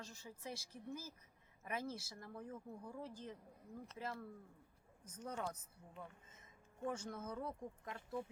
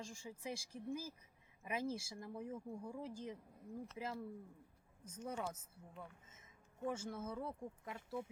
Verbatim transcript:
Кажу, що цей шкідник раніше на моєму городі ну прям злорадствував. Кожного року картоплю